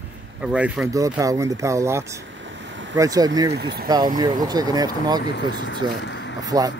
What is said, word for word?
A right front door, power window, power locks. Right side mirror is just a power mirror. It looks like an aftermarket because it's a, a flat